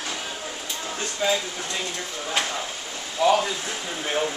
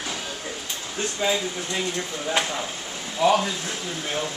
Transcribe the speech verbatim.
This bag has been hanging here for the last hour. All his written mail.